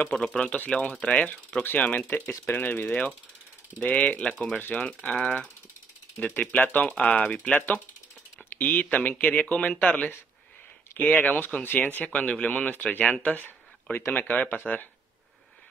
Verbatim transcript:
Por lo pronto así la vamos a traer. Próximamente esperen el video de la conversión a, de triplato a biplato. Y también quería comentarles que hagamos conciencia cuando inflemos nuestras llantas. Ahorita me acaba de pasar